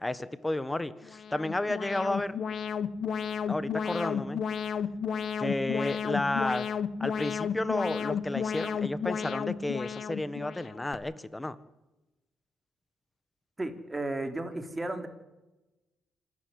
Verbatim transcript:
a ese tipo de humor. Y también había llegado a ver, ahorita acordándome, que la, al principio lo, los que la hicieron, ellos pensaron de que esa serie no iba a tener nada de éxito, ¿no? Sí, eh, ellos hicieron